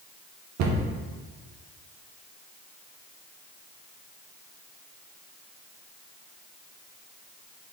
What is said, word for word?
(no speech)